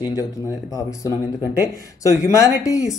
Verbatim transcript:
Change అవుతుందని భావిస్తున్నాం. ఎందుకంటే సో హ్యుమానిటీ ఈజ్